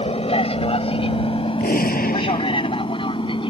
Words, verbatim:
West North City. We're short right at about one hour fifty.